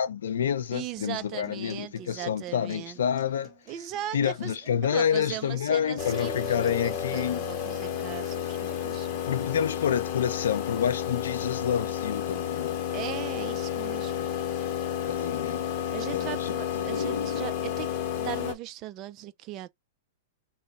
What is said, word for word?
da mesa, exatamente, temos a exatamente. Encostada, exato, tiramos é as cadeiras também, para assim, não ficarem aqui. E podemos pôr a decoração por baixo do Jesus Loves You. É, isso mesmo. A gente vai, a gente já, eu tenho que dar uma vista de olhos aqui à